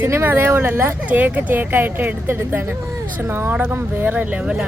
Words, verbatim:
Cinema അതേപോലെയല്ല take ടേക്കായിട്ട് എടുത്തെടുത്താണ്, പക്ഷെ നാടകം വേറെ ലെവലാണ്.